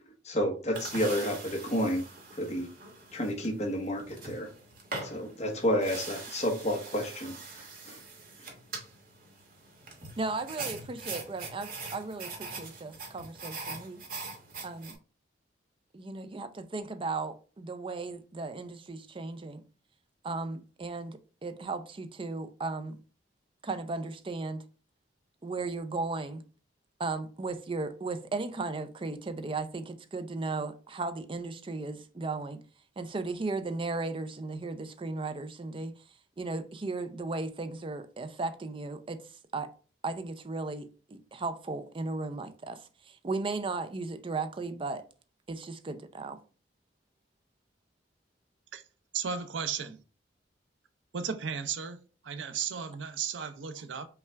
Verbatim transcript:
So that's the other half of the coin for the trying to keep in the market there. So that's why I asked that subplot question. No, I really appreciate. I, I really appreciate the conversation. We, um, you know, you have to think about the way the industry's changing, um, and it helps you to um, kind of understand where you're going um, with your with any kind of creativity. I think it's good to know how the industry is going, and so to hear the narrators and to hear the screenwriters and to, you know, hear the way things are affecting you. It's I I think it's really helpful in a room like this. We may not use it directly, but it's just good to know. So I have a question. What's a pantser? I know, still have not, still I've looked it up.